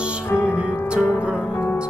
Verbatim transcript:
schitterend